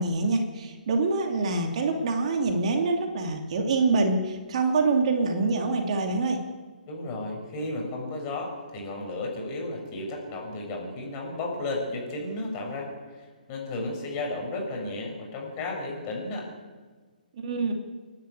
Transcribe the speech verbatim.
Nhẹ nha, đúng á là cái lúc đó nhìn nến nó rất là, kiểu, yên bình, không có rung rinh mạnh như ở ngoài trời bạn ơi. Đúng rồi, khi mà không có gió thì ngọn lửa chủ yếu là chịu tác động từ dòng khí nóng bốc lên do chính nó tạo ra. Nên thường nó sẽ dao động rất là nhẹ và trông khá là yên tĩnh đó. Ừm.